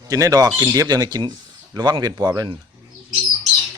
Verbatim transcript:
กินได้ดอกกินดิบอย่างนี้กินระวังเปลี่ยนปอบเลย